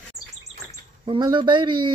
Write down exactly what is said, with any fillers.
With my little baby.